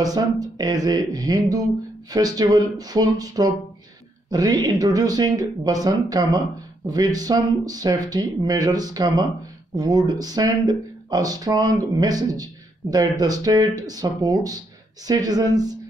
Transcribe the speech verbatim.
Basant as a Hindu festival, full stop. Reintroducing Basant, comma, with some safety measures, comma, would send a strong message that the state supports citizens